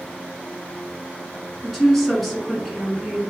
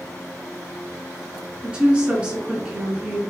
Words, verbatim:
The two subsequent campaigns